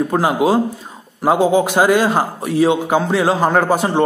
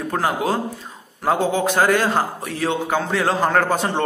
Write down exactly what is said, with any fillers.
ఇప్పుడు నాకు నాకు ఒక్కొక్కసారి ఈ యొక్క కంపెనీలో హండ్రెడ్ పర్సెంట్